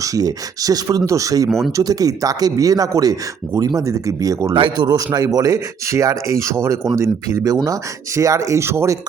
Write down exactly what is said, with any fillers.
বসিয়ে শেষ পর্যন্ত সেই মঞ্চ থেকেই তাকে বিয়ে না করে গরিমা দিদিকে বিয়ে করলো। তাই তো রোশনাই বলে সে আর এই শহরে কোনোদিন ফিরবেও না, সে আর এই শহরে